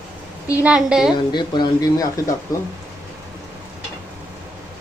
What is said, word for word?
तीन अंडे तीन अंडे पण अंडी मी असे टाकतो.